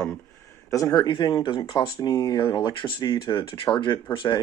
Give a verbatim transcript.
Um, doesn't hurt anything, doesn't cost any uh, electricity to, to charge it per se.